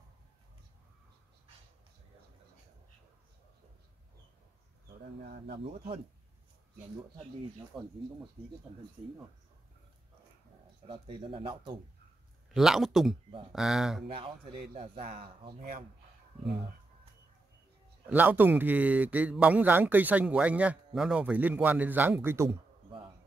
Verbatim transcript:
Cháu đang làm lũa thân, làm lũa thân đi nó còn dính có một tí cái phần thân chính thôi. Cháu đặt tên nó là Lão Tùng. Lão Tùng. Vâng. À. Lão cho nên là già hom hem. Ừ. Lão Tùng thì cái bóng dáng cây xanh của anh nhá, nó nó phải liên quan đến dáng của cây tùng.